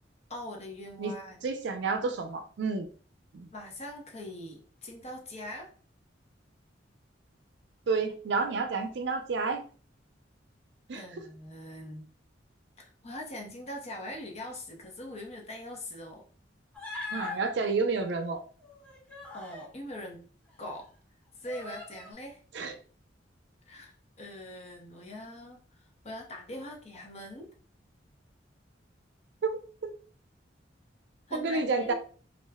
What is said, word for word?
哦，我的愿望你最想要做什么？嗯，马上可以进到家。对，然后你要怎样进到家诶？嗯，我要讲进到家，我要有钥匙，可是我又没有带钥匙哦。啊，然后家里又没有人哦。哦，又没有人搞，所以我要讲嘞。嗯，我要我要打电话给他们，我很跟你讲，难耶。